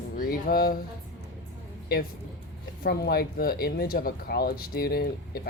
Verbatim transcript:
Riva, if from like the image of a college student, if